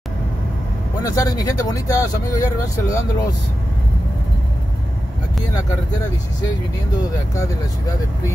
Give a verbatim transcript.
Buenas tardes, mi gente bonita, su amigo Jerry Vázquez saludándolos aquí en la carretera dieciséis, viniendo de acá de la ciudad de Prince.